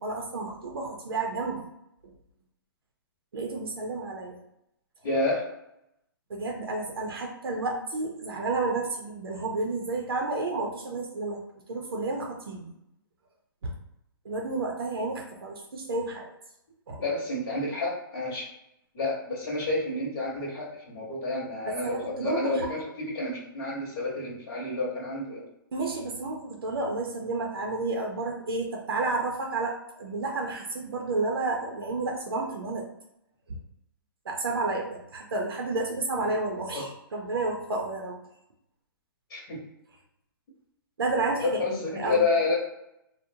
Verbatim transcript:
وانا اصلا مخطوبه وخطيبي قاعد جنبي، لقيته بيسلم عليا. ياه بجد انا انا حتى دلوقتي زعلانه من نفسي جدا. هو بيقول لي ازيك عامله ايه؟ ما قلتش الله يسلمك، قلت له فلان خطيبي. الواد من وقتها يعني اختفى، ما شفتوش تاني في حياتي. لا بس انت عندك حق. انا ش... لا بس انا شايف ان انت عندك حق في الموضوع ده. يعني انا لو خطيبي انا لو كان خطيبي كان مش هيكون عندي الثبات الانفعالي اللي هو كان عنده. ماشي بس ممكن كنت اقول له الله يسلمك عامل ايه اخبارك ايه، طب تعالى اعرفك على. لا انا حسيت برضو ان انا يعني لا صدمت الولد. لا صعب عليا حتى لحد دلوقتي بيصعب عليا والله. ربنا يوفقه يا رب. لا ده انا عندي حاجه.